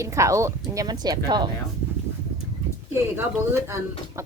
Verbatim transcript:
กินข้าวอย่ามันเสียบท้องเจ๊ก็บ่อึดอัน